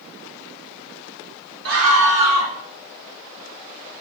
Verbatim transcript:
(no speech)